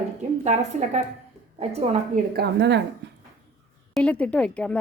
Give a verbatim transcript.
ടെറസിലൊക്കെ വെച്ച് ഉണക്കിയെടുക്കാവുന്നതാണ്. വെയിലത്തിട്ട് വയ്ക്കാം.